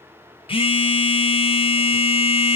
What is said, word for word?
(no speech)